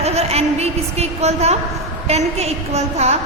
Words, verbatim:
अगर N B किसके equal था, टेन के इक्वल था,